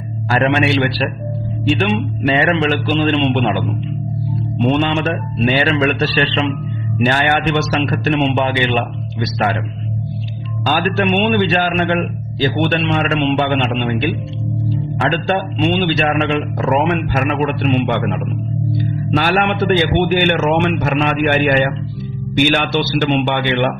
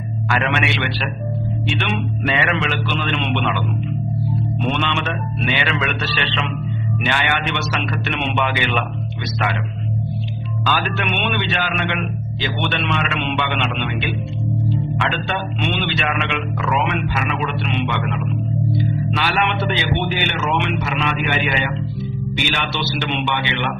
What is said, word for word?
അരമനയിൽ വെച്ച് ഇതും നേരം വെളുക്കുന്നതിനു മുമ്പ് നടന്നു. മൂന്നാമത് നേരം വെളുത്ത ശേഷം ന്യായാധിപ സംഘത്തിനു മുമ്പാകെയുള്ള വിസ്താരം. ആദ്യത്തെ മൂന്ന് വിചാരണകൾ യഹൂദന്മാരുടെ മുമ്പാകെ നടന്നുവെങ്കിൽ അടുത്ത മൂന്ന് വിചാരണകൾ റോമൻ ഭരണകൂടത്തിനു മുമ്പാകെ നടന്നു. നാലാമത്തത് യഹൂദിയയിലെ റോമൻ ഭരണാധികാരിയായ പീലാത്തോസിന്റെ മുമ്പാകെയുള്ള